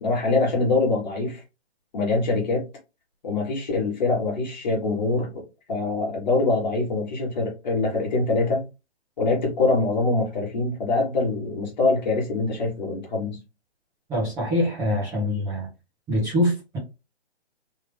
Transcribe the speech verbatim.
إنما حاليًا عشان الدوري بقى ضعيف ومليان شركات وما فيش الفرق وما فيش جمهور، فالدوري بقى ضعيف وما فيش غير إلا فرقتين تلاتة ولعيبة الكورة معظمهم محترفين، فده أدى للمستوى الكارثي اللي أنت شايفه في منتخب مصر. اه صحيح، عشان بتشوف